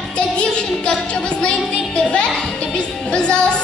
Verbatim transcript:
Ця дівчинка, щоб знайти тебе, тобі